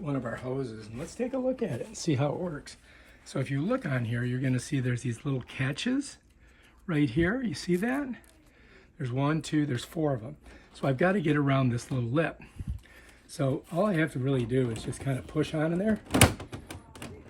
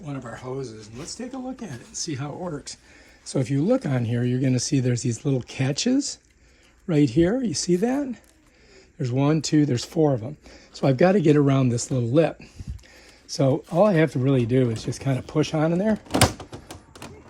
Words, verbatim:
one of our hoses, and let's take a look at it and see how it works. So if you look on here, you're going to see there's these little catches right here. You see that? There's one, two, there's four of them. So I've got to get around this little lip. So all I have to really do is just kind of push on in there,